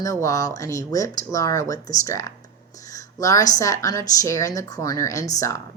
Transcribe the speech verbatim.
the wall, and he whipped Laura with the strap. Laura sat on a chair in the corner and sobbed.